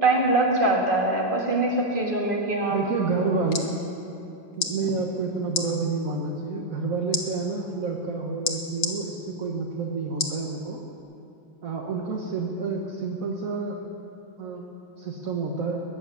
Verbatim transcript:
Time लग जाता है बस इन्हीं सब चीज़ों में कि हाँ। देखिए घर वाले नहीं, आपको इतना बुरा भी नहीं मानना चाहिए। घर वाले क्या है ना, लड़का हो लड़की हो इससे कोई मतलब नहीं होता है उनको। आ, उनका सिम, एक सिंपल सा सिस्टम होता है